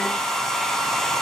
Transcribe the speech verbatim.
(no speech)